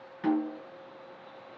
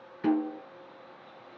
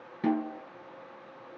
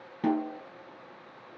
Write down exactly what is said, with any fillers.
(no speech)